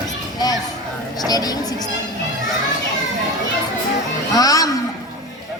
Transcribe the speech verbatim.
Yes. Studying sixth. Um.